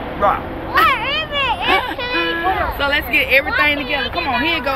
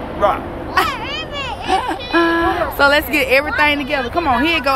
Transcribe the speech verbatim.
Rock. So let's get everything together. Come on, here you go.